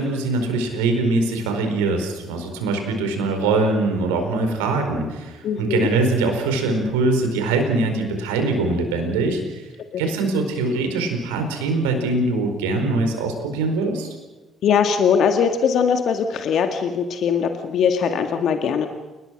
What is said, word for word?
Wenn du sie natürlich regelmäßig variierst, also zum Beispiel durch neue Rollen oder auch neue Fragen. Und Mhm. generell sind ja auch frische Impulse, die halten ja die Beteiligung lebendig. Gäbe es denn so theoretisch ein paar Themen, bei denen du gern Neues ausprobieren würdest? Ja, schon. Also jetzt besonders bei so kreativen Themen, da probiere ich halt einfach mal gerne